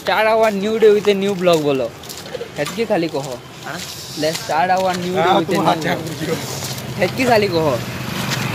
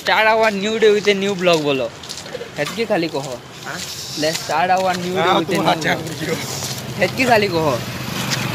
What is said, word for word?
Start our new day with a new vlog bolo. Hetki khali koho. Let's start our new day with a new vlog. Hetki khali koho.